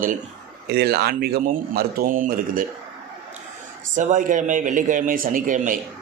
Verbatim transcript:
இதில் இதில் ஆன்மீகமும் மருத்துவமும் இருக்குது. செவ்வாய்க்கிழமை, வெள்ளிக்கிழமை, சனிக்கிழமை